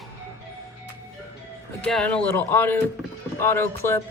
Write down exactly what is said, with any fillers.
Again, a little auto auto clip.